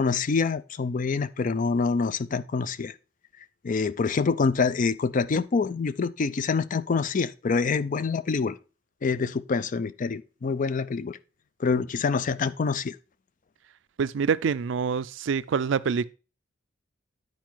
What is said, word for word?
conocidas, son buenas, pero no no no son tan conocidas. Eh, por ejemplo, contra eh, Contratiempo, yo creo que quizás no es tan conocida, pero es buena la película. Es de suspenso, de misterio. Muy buena la película, pero quizás no sea tan conocida. Pues mira que no sé cuál es la película